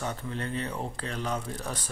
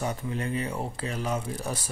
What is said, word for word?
साथ मिलेंगे। ओके, अल्लाह हाफिज़।